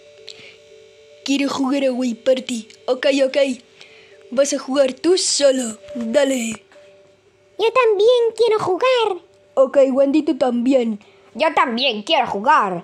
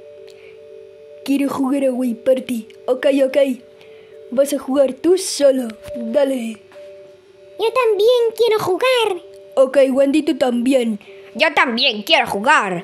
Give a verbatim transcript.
Quiero jugar a Wii Party. Ok, ok. Vas a jugar tú solo. Dale. Yo también quiero jugar. Ok, Wendy, tú también. Yo también quiero jugar.